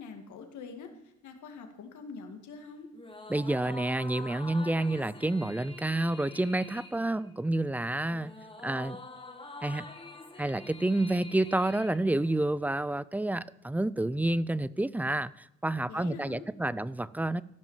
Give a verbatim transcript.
Nam cổ truyền á mà khoa học cũng công nhận chưa không? Bây giờ nè, nhiều mẹo nhân gian như là kén bò lên cao, rồi chim bay thấp á, cũng như là à, hay ha hay là cái tiếng ve kêu to đó là nó đều dựa vào, à, cái, a, phản ứng tự nhiên trên thời tiết hà. Khoa học á, Vậy người ta hả? giải thích là động vật á, nó